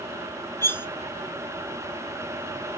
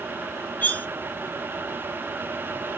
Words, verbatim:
(no speech)